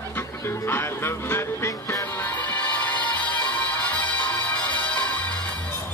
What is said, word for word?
I love that pink Cadillac.